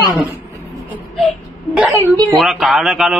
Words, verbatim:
पूरा काला काला